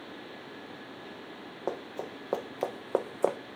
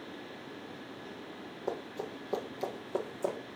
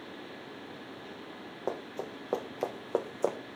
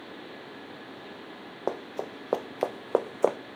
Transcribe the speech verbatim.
(no speech)